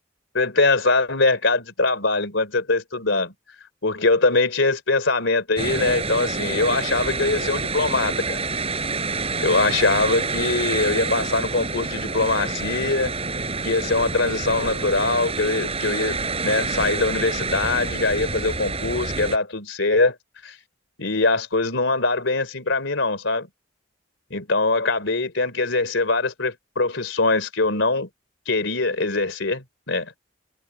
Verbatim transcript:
pensar no mercado de trabalho enquanto você está estudando. Porque eu também tinha esse pensamento aí, né? Então, assim, eu achava que eu ia ser um diplomata, cara. Eu achava que eu ia passar no concurso de diplomacia, que ia ser uma transição natural, que eu ia, que eu ia, né, sair da universidade, já ia fazer o concurso, que ia dar tudo certo. E as coisas não andaram bem assim para mim, não, sabe? Então, eu acabei tendo que exercer várias profissões que eu não queria exercer, né?